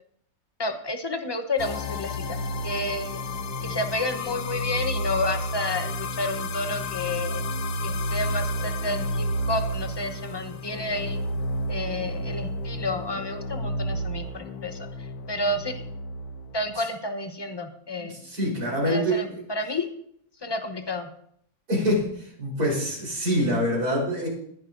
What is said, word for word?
Bueno, eso es lo que me gusta de la música clásica, que, que se apegan muy muy bien y no vas a escuchar un tono que, que esté más cerca del hip hop, no sé, se mantiene ahí eh, el estilo. Ah, me gusta un montón eso a mí, por ejemplo, eso. Pero sí, tal cual estás diciendo. Eh, sí, claramente. Para mí suena complicado. Pues sí, la verdad. eh,